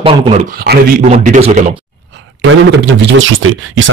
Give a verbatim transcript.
అనుకున్నాడు అనేది ఇప్పుడు మనం డీటెయిల్స్ లోకి వెళ్దాం. ట్రైలర్ లో కనిపించిన విజువల్స్ చూస్తే ఈ